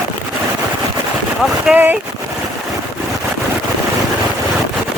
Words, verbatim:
Okay.